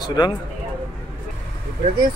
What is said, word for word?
Sudah lah. Berarti